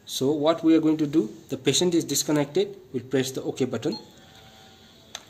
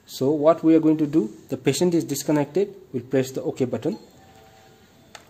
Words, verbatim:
So what we are going to do, the patient is disconnected, we'll press the OK button.